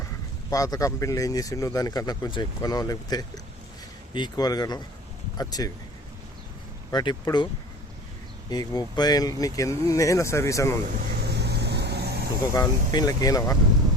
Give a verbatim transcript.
పాత కంపెనీలో ఏం చేసిండో దానికన్నా కొంచెం ఎక్కువనో లేకపోతే ఈక్వల్గానో వచ్చేవి. బట్ ఇప్పుడు నీకు ముప్పై నీకు ఎన్నైనా సర్వీస్ అని ఉన్నది. ఇంకొక కంపెనీలకు ఏనవా